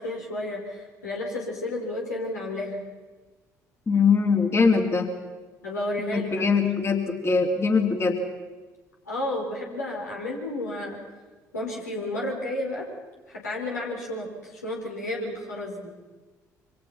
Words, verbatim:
فيها شويه. انا لابسه سلسله دلوقتي انا اللي عاملاها. امم جامد ده. هبقى اوريها لك على جامد فكره. بجد، جا- جامد بجد. اه بحب اعملهم و... وامشي فيهم. المره الجايه بقى هتعلم اعمل شنط، شنط اللي هي بالخرز دي.